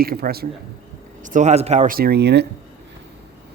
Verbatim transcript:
compressor. Still has a power steering unit.